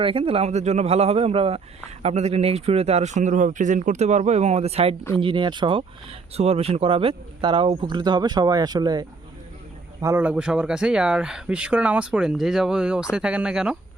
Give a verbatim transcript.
রাখেন তাহলে আমাদের জন্য ভালো হবে। আমরা আপনাদেরকে নেক্সট ভিডিওতে আরও সুন্দরভাবে প্রেজেন্ট করতে পারবো এবং আমাদের সাইট ইঞ্জিনিয়ার সহ সুপারভিশন করাবে, তারাও উপকৃত হবে। সবাই আসলে ভালো লাগবে সবার কাছেই। আর বিশেষ করে নামাজ পড়েন, যে যাব অবস্থায় থাকেন না কেন,